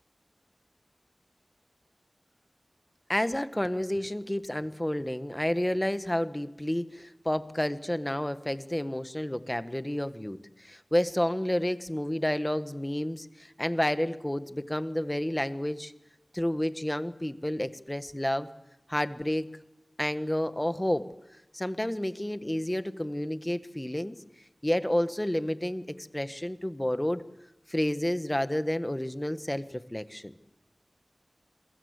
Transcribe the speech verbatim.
As our conversation keeps unfolding, I realize how deeply pop culture now affects the emotional vocabulary of youth, where song lyrics, movie dialogues, memes, and viral quotes become the very language through which young people express love, heartbreak, anger, or hope, sometimes making it easier to communicate feelings, yet also limiting expression to borrowed phrases rather than original self reflection.